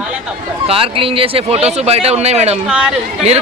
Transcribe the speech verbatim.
Car clean చేసే photos బయట ఉన్నాయి మేడం. మీరు